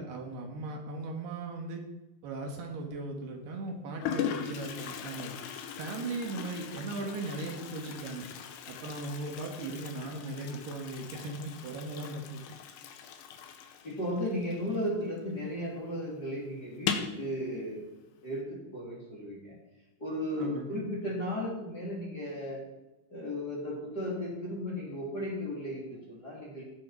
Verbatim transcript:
அவங்க அம்மா அவங்க அம்மா வந்து ஒரு அரசாங்க உத்தியோகத்துல இருக்காங்க. அவங்க பாட்டி டீச்சரா இருக்காங்க. ஃபேமிலி இந்த மாரி என்னோடவே நெறைய புக் வச்சிருக்காங்க. அப்புறம் அவங்கள பார்த்து இருங்க நானும் நெறைய புக் வாங்கி வைக்கிறேன் தொடங்கலாம்னு வச்சிருக்கேன். இப்போ வந்து நீங்க நூலகத்திலிருந்து நெறைய நூலகங்களை நீங்க வீட்டுக்கு எடுத்துட்டு போவேன்னு சொல்லுவீங்க. ஒரு ஆமாங்க. குறிப்பிட்ட நாளுக்கு மேல நீங்க அ அந்த புத்தகத்தை திரும்ப நீங்க ஒப்படைக்கவில்லை என்று சொன்னால், நீங்கள்